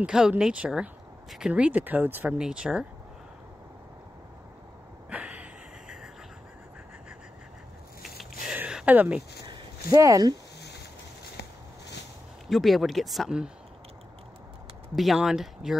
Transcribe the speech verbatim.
Code nature, if you can read the codes from nature, I love me, then you'll be able to get something beyond your